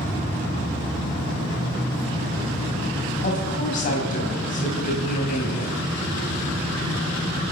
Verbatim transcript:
Of course I do, said the big blue angel.